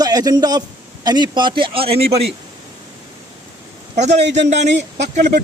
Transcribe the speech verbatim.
the agenda of any party or anybody. ప్రజల ఎజెండాని పక్కన